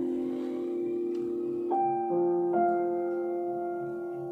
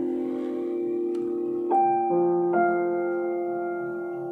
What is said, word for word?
(no speech)